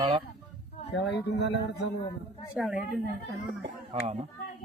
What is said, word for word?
शाळा शाळा इथून झाल्यावर चालू आहे ना शाळा इथून झाल्यावर चालू आहे हा ना